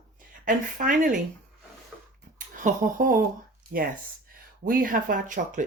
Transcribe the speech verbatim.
And finally, ho ho ho, yes, we have our chocolate